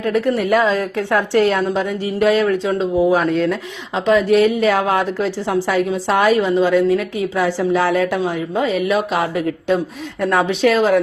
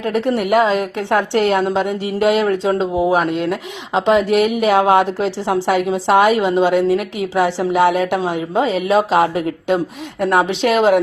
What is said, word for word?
എടുക്കുന്നില്ല, സെർച്ച് ചെയ്യാന്നും പറഞ്ഞ് ജിൻഡോയെ വിളിച്ചുകൊണ്ട് പോവുകയാണ് ചെയ്യുന്നത്. അപ്പൊ ജയിലിന്റെ ആ വാതിക്ക് വെച്ച് സംസാരിക്കുമ്പോൾ സായി വന്ന് പറയും, നിനക്ക് ഈ പ്രാവശ്യം ലാലേട്ടൻ വരുമ്പോൾ യെല്ലോ കാർഡ് കിട്ടും എന്ന് അഭിഷേക് പറയുന്നത്